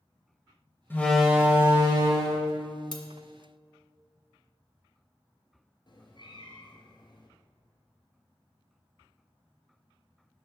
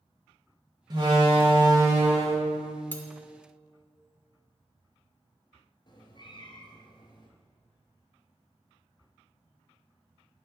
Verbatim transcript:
(no speech)